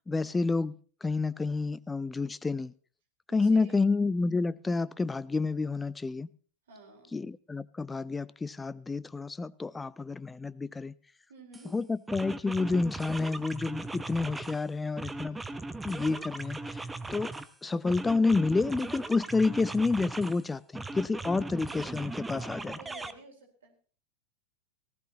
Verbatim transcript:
वैसे लोग कहीं न कहीं अ, जूझते नहीं। कहीं न जी। कहीं मुझे लगता है आपके भाग्य में भी होना चाहिए हाँ। कि आपका भाग्य आपकी साथ दे थोड़ा-सा, तो आप अगर मेहनत भी करें, हुँ, हो हुँ। सकता है कि वो जो इंसान है, वो जो इतने होशियार हैं और इतना ये कर रहे हैं, तो सफलता उन्हें मिले लेकिन उस तरीके से नहीं जैसे वो चाहते हैं, किसी और तरीके से उनके पास आ जाए। हाँ, ये भी हो सकता है।